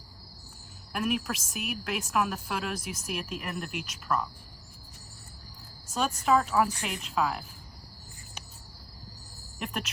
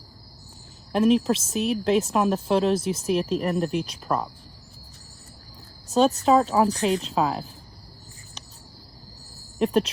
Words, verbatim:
And then you proceed based on the photos you see at the end of each prop. So let's start on page five. If the